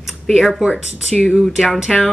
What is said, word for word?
the airport to downtown.